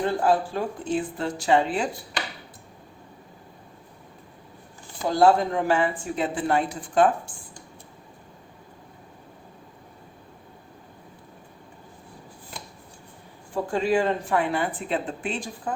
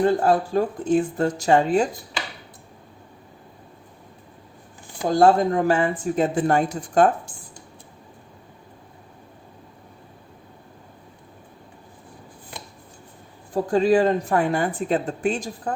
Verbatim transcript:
Outlook is the Chariot. For love and romance, you get the Knight of Cups. For career and finance, you get the Page of Cups.